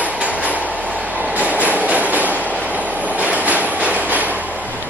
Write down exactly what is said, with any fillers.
(no speech)